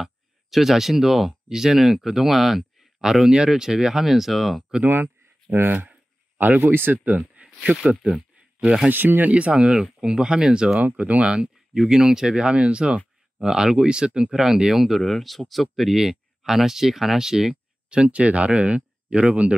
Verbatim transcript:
저 자신도 이제는 그동안 아로니아를 재배하면서 그동안 어, 알고 있었던, 겪었던 그 한 십 년 이상을 공부하면서 그동안 유기농 재배하면서 어, 알고 있었던 그런 내용들을 속속들이 하나씩 하나씩 전체 다를 여러분들